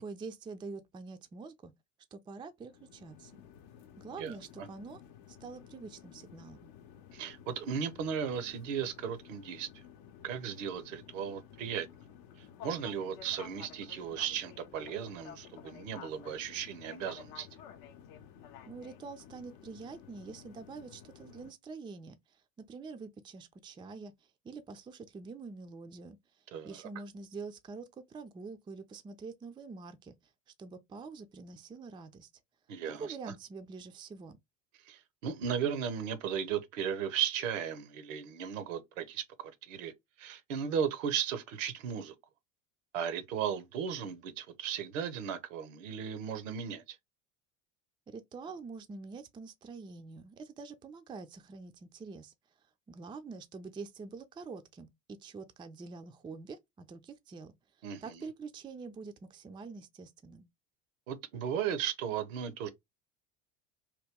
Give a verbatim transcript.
Такое действие дает понять мозгу, что пора переключаться. Главное, чтобы Ясно. оно стало привычным сигналом. Вот мне понравилась идея с коротким действием. Как сделать ритуал вот приятнее? Можно ли вот совместить его с чем-то полезным, чтобы не было бы ощущения обязанности? Ну, ритуал станет приятнее, если добавить что-то для настроения. Например, выпить чашку чая или послушать любимую мелодию. Еще Так. можно сделать короткую прогулку или посмотреть новые марки, чтобы пауза приносила радость. Какой Ясно. вариант тебе ближе всего? Ну, наверное, мне подойдет перерыв с чаем или немного вот пройтись по квартире. Иногда вот хочется включить музыку. А ритуал должен быть вот всегда одинаковым или можно менять? Ритуал можно менять по настроению. Это даже помогает сохранить интерес. Главное, чтобы действие было коротким и четко отделяло хобби от других дел. Так Мгм. переключение будет максимально естественным. Вот бывает, что одно и то же